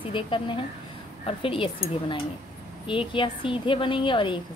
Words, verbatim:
सीधे करने हैं और फिर ये सीधे बनाएंगे, एक यह सीधे बनेंगे और एक